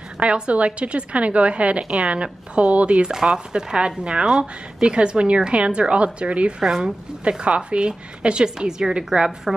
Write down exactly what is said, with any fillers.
I also like to just kind of go ahead and pull these off the pad now, because when your hands are all dirty from the coffee, it's just easier to grab from